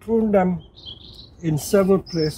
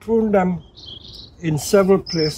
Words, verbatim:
Found them in several places.